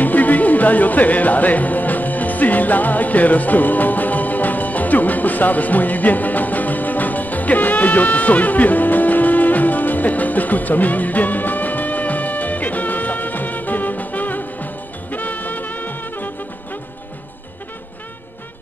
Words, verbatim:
Mi vida yo te daré, si la quieres tú. Tú sabes muy bien que yo te soy fiel. Escucha mi bien, que tú sabes muy bien.